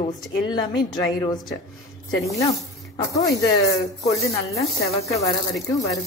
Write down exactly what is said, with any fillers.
Roast, எல்லாமே dry roast. சரிங்களா? அப்போ இந்த கொள்ளு நல்லா செவக்க வர வரைக்கும் வறு